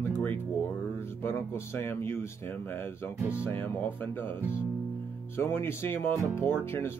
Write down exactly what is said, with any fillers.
the Great Wars, but Uncle Sam used him, as Uncle Sam often does. So when you see him on the porch in his